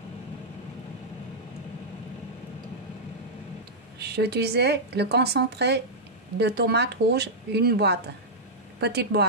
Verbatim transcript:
J'utilisais le concentré de tomates rouges, une boîte, petite boîte.